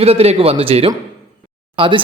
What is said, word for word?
ജീവിതത്തിലേക്ക് വന്നു ചേരും. അത്